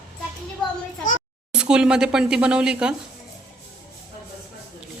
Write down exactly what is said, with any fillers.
स्कूलमध्ये पण ती बनवली का?